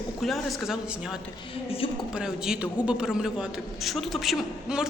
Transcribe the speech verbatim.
Окуляри сказали зняти, юбку переодіти, губи перемалювати. Що тут взагалі можна